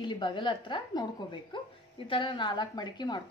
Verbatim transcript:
ಇಲ್ಲಿ ಬಗಲ ಹತ್ರ ನೋಡ್ಕೋಬೇಕು. ಈ ಥರ ನಾಲ್ಕು ಮಡಿಕೆ ಮಾಡ್ಕೊ